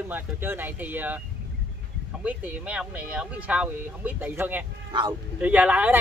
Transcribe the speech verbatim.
mà trò chơi này thì không biết thì mấy ông này không biết sao thì không biết tùy thôi nha. Ừ. Bây giờ là ở đây